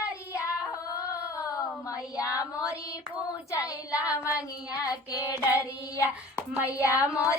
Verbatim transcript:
डरिया हो मैया मोरी पूछैला मंगिया के डरिया मैया मोरी